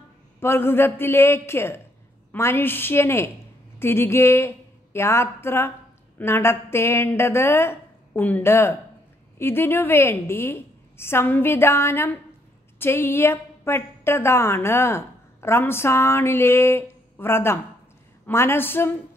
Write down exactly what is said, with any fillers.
പ്രകൃതത്തിലേക്ക് മനുഷ്യനെ തിരികെ യാത്ര നടത്തേണ്ടത് ഉണ്ട്. ഇതിനുവേണ്ടി സംവിധാനം ചെയ്യപ്പെട്ടതാണ് റംസാനിലെ വ്രതം. മനസ്സും